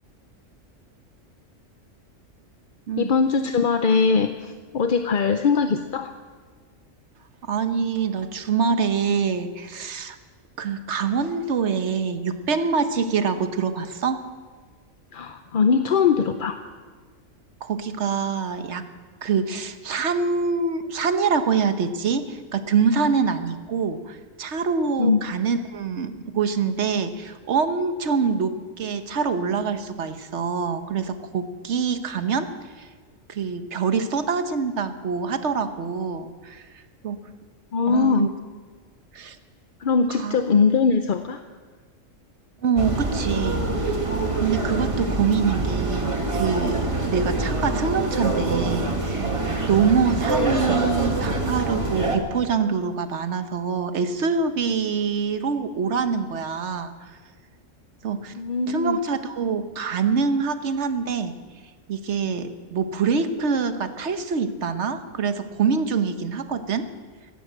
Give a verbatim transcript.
음. 이번 주 주말에 어디 갈 생각 있어? 아니, 나 주말에 그 강원도에 육백마지기라고 들어봤어? 아니, 처음 들어봐. 거기가 약 그 산, 산이라고 해야 되지? 그러니까 등산은 아니고 차로 응. 가는 곳인데 엄청 높게 차로 올라갈 수가 있어. 그래서 거기 가면 그 별이 쏟아진다고 하더라고. 어, 어, 어, 그럼 직접 가, 운전해서 가? 어, 그치. 근데 그것도 고민인 게, 그, 내가 차가 승용차인데, 너무 산이 가파르고 비포장도로가 많아서 에스유브이로 오라는 거야. 그래서 음, 승용차도 가능하긴 한데, 이게 뭐 브레이크가 탈 수 있다나? 그래서 고민 중이긴 하거든?